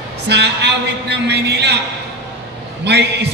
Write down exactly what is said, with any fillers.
Sa awit ng Maynila, may isa